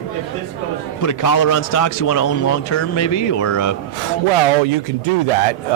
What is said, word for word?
If this goes, put a collar on stocks you want to own long term, maybe, or uh... well, you can do that.